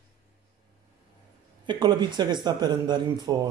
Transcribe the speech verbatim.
Ecco la pizza che sta per andare in forno.